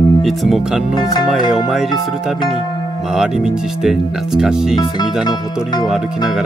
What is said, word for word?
いつも観音様へお参りするたびに回り道して懐かしい隅田のほとりを歩きながら